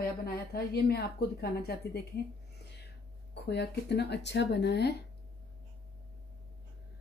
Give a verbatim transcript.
खोया बनाया था, ये मैं आपको दिखाना चाहती। देखें खोया कितना अच्छा बना है।